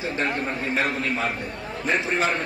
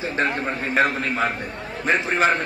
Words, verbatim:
डर के मर गए, मेरे को नहीं मार दे, मेरे परिवार में